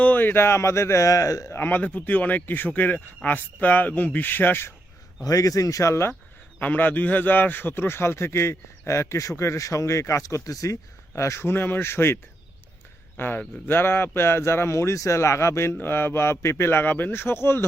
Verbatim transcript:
তো এটা আমাদের আমাদের প্রতি অনেক কৃষকের আস্থা এবং বিশ্বাস হয়ে গেছে ইনশাআল্লাহ। আমরা দুই হাজার সতেরো সাল থেকে কৃষকের সঙ্গে কাজ করতেছি সুনামের সহিত। যারা যারা মরিচ লাগাবেন বা পেঁপে লাগাবেন সকল